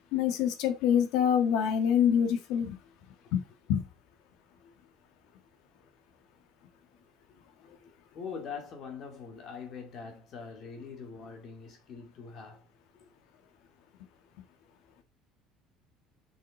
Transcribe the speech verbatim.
My sister plays the violin beautifully. Oh, that's wonderful. I bet that's a really rewarding skill to have.